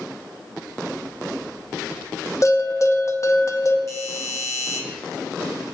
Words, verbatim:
(no speech)